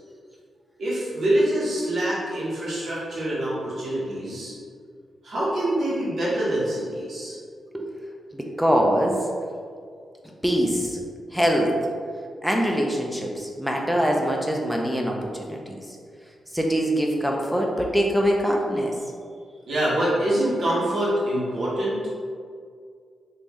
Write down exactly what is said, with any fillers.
If villages lack infrastructure and opportunities, how can they be better than cities? Because peace, health, and relationships matter as much as money and opportunities. Cities give comfort but take away calmness. Yeah, but isn't comfort important?